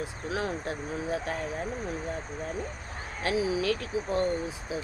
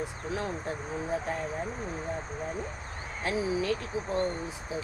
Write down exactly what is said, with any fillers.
చేసుకున్న ఉంటుంది. మునగకాయ కానీ మునగాకు కానీ అన్నిటికి ఉపయోగిస్తుంది.